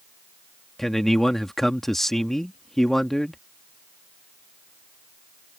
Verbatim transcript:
Can anyone have come to see me? He wondered.